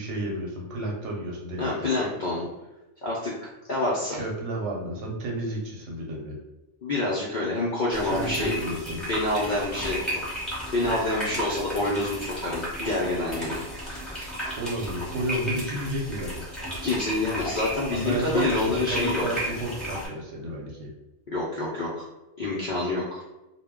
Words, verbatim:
şey yemiyorsun, plankton yiyorsun Ha, denizde. plankton. Artık ne varsa. Çöp ne varsa temizlikçisin bir nevi. Birazcık öyle. Hem kocaman bir şey, beni avlayan bir şey. Beni avlayan bir şey olsa da boynuzunu sokarım. Gergeden gibi. Olabilir. Kocaman bir küçülecek mi yani? Kimse diyemez. Zaten bildiğim kadarıyla onların şeyi var. Yok yok yok. İmkanı yok.